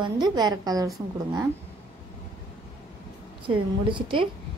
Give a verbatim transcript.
வந்து வேறு கலர்ஸும் கொடுங்க. சரி முடிச்சுட்டு